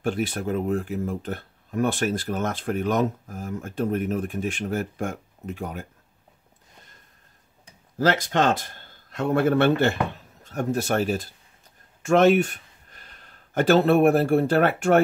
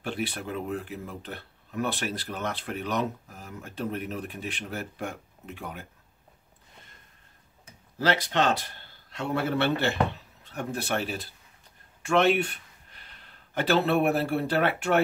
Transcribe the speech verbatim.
but at least I've got a working motor. I'm not saying it's going to last very long. Um, I don't really know the condition of it, but we got it. Next part, how am I going to mount it? I haven't decided. Drive, I don't know whether I'm going direct drive